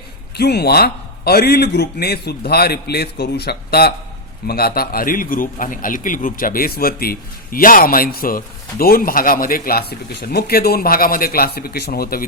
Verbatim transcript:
किंवा अरिल ग्रुपने सुद्धा रिप्लेस करू शकता. मग आता अरिल ग्रुप आणि अल्किल ग्रुपच्या बेसवरती या अमाईनचं दोन भागामध्ये क्लासिफिकेशन, मुख्य दोन भागामध्ये क्लासिफिकेशन होतं.